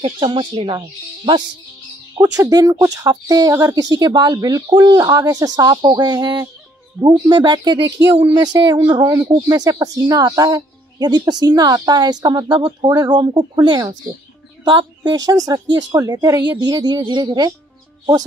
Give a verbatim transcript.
एक चम्मच लेना है बस। कुछ दिन कुछ हफ्ते अगर किसी के बाल बिल्कुल आगे से साफ हो गए हैं, धूप में बैठ के देखिए, उनमें से उन रोमकूप में से पसीना आता है। यदि पसीना आता है इसका मतलब वो थोड़े रोमकूप खुले हैं उसके। तो आप पेशेंस रखिए, इसको लेते रहिए, धीरे धीरे धीरे धीरे हो